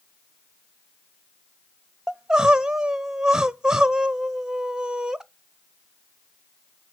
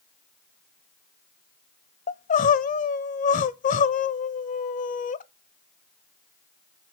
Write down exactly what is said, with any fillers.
(no speech)